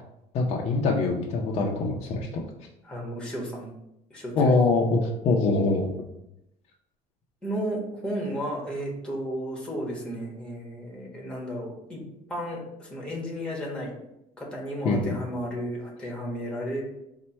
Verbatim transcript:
なんかインタビューを見たことあるかも、その人。あの、牛尾さん、牛尾ああ、剛ほうほうほうほの本は、えっと、そうですね、えーなんだろう、一般、そのエンジニアじゃない方にう。うも当てはん。まる、当てはめられ